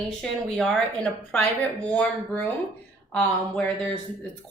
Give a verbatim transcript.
We are in a private warm room um, where there's it's